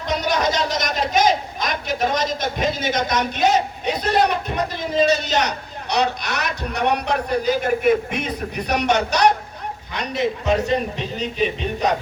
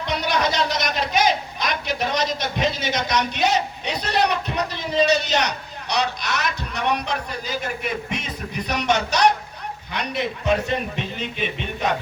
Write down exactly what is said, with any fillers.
पंद्रह हजार लगा करके आपके दरवाजे तक भेजने का काम किए, इसलिए मुख्यमंत्री ने निर्णय लिया और आठ नवंबर से लेकर के बीस दिसंबर तक हंड्रेड परसेंट बिजली के बिल का